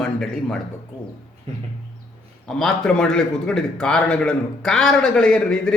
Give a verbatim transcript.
ಮಂಡಳಿ ಮಾಡಬೇಕು. ಆ ಮಾತೃ ಮಂಡಳಿ ಕೂತ್ಕೊಂಡು ಇದು ಕಾರಣಗಳನ್ನು ಕಾರಣಗಳೇನು ಇದ್ರೆ